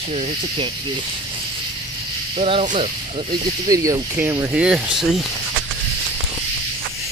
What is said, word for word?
Sure, it's a catfish, but I don't know. Let me get the video camera here, see.